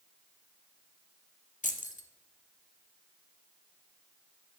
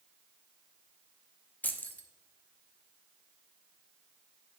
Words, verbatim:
(no speech)